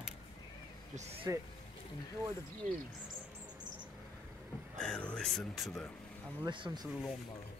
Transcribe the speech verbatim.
Just sit, enjoy the view. And listen to the... And listen to the lawnmower.